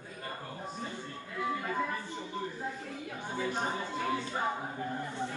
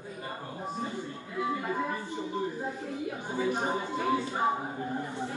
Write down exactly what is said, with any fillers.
D'accord. Merci. Merci de vous accueillir.